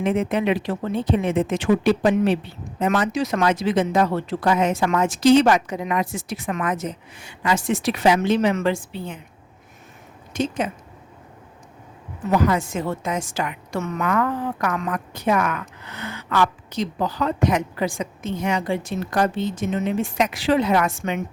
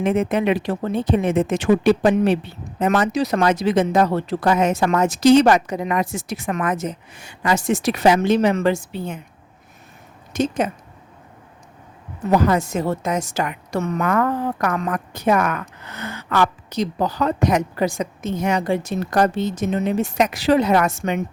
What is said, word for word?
देते हैं, लड़कियों को नहीं खेलने देते छोटेपन में भी। मैं मानती हूँ समाज भी गंदा हो चुका है, समाज की ही बात करें, नार्सिसिस्टिक समाज है, नार्सिसिस्टिक फैमिली मेम्बर्स भी हैं, ठीक है, वहाँ से होता है स्टार्ट। तो माँ कामाख्या आपकी बहुत हेल्प कर सकती हैं, अगर जिनका भी जिन्होंने भी सेक्सुअल हरासमेंट